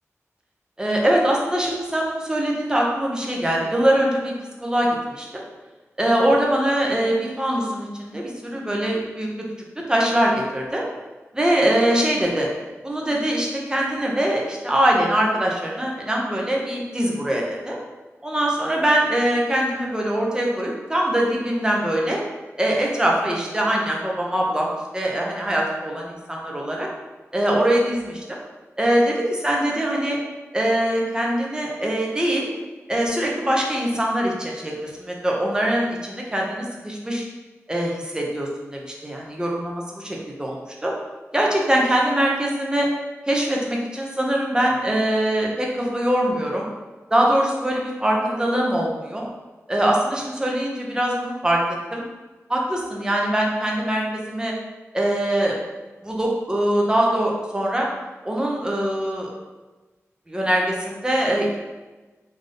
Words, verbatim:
Eee, evet, aslında şimdi sen bunu söylediğinde aklıma bir şey geldi. Yıllar önce bir psikoloğa gitmiştim. Eee, orada bana, eee, bir fanusun içinde bir sürü böyle büyüklü küçüklü taşlar getirdi ve, eee, şey dedi, "Bunu" dedi, "işte, kendine ve, işte, ailene, arkadaşlarına falan, böyle, bir diz buraya." dedi. Ondan sonra ben, eee, kendimi böyle ortaya koyup tam da dibimden, böyle, eee, etrafa, işte, annem, babam, ablam, işte, hani, hayatımda olan insanlar olarak, eee, oraya dizmiştim. Eee, dedi ki, "Sen" dedi, "hani, eee, kendini, eee, değil, eee, sürekli başka insanlar için şey yapıyorsun ve de onların içinde kendini sıkışmış, eee, hissediyorsun." demişti. Yani yorumlaması bu şekilde olmuştu. Gerçekten kendi merkezimi keşfetmek için sanırım ben, eee, pek kafa yormuyorum. Daha doğrusu böyle bir farkındalığım olmuyor. Eee, aslında şimdi söyleyince biraz bunu fark ettim. Haklısın, yani ben kendi merkezimi, eee, bulup, ııı, daha do sonra onun, ııı, yönergesinde, eee